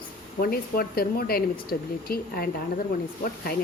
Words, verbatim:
One is what thermodynamic stability and another one is what kinetic